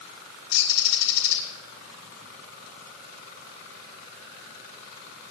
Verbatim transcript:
(no speech)